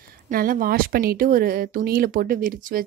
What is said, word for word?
நல்லா வாஷ் பண்ணிவிட்டு ஒரு துணியில் போட்டு விரித்து வச்சு